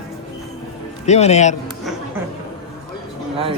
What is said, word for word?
ते म्हणे यार